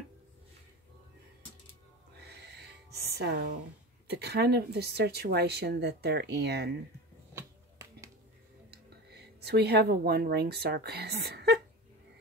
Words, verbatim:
So, the kind of the situation that they're in. So we have a one ring circus.